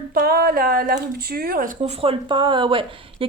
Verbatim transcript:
pas la, la rupture? Est-ce qu'on frôle pas? euh, Ouais, il y a